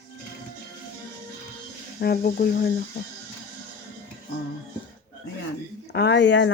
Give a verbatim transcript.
Nabugulhan ako. Oh. Ayan. Ah, yan.